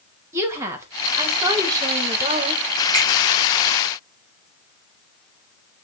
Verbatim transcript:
You have. I saw you sharing your belly.